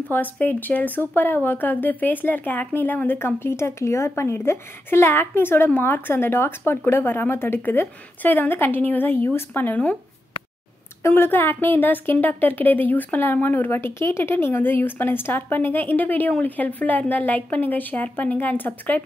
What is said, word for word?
Phosphate gel சூப்பராக work ஆகுது. ஃபேஸில் இருக்க ஆக்னிலாம் வந்து கம்ப்ளீட்டாக கிளியர் பண்ணிடுது. சில ஆக்னிஸோட மார்க்ஸ் அந்த டார்க் ஸ்பாட் கூட வராமல் தடுக்குது. ஸோ இதை வந்து கண்டினியூஸாக யூஸ் பண்ணணும். உங்களுக்கு ஆக்னே இருந்தால் ஸ்கின் டாக்டர் கிட்ட இதை யூஸ் பண்ணலாமான்னு ஒரு வாட்டி கேட்டுட்டு நீங்கள் வந்து யூஸ் பண்ண ஸ்டார்ட் பண்ணுங்கள். இந்த வீடியோ உங்களுக்கு ஹெல்ப்ஃபுல்லாக இருந்தால் லைக் பண்ணுங்கள், ஷேர் பண்ணுங்கள் அண்ட் சப்ஸ்கிரைப்